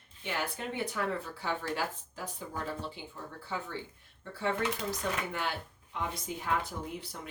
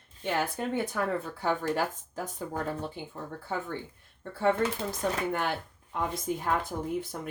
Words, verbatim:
Yeah, it's going to be a time of recovery. That's that's the word I'm looking for, recovery. Recovery from something that obviously had to leave somebody.